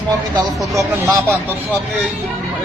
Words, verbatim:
আপনি কাগজপত্র আপনার না পান তখন আপনি